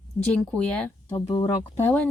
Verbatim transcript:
Dziękuję. To był rok pełen